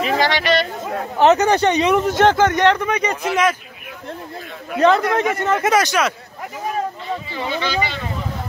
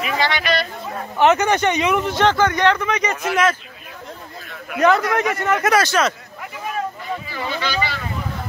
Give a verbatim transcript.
Arkadaşlar yorulacaklar, yardıma geçsinler. Yardıma geçin arkadaşlar.